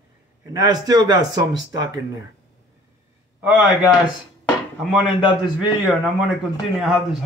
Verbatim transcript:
And I still got some stuck in there. Alright guys, I'm gonna end up this video and I'm gonna continue how this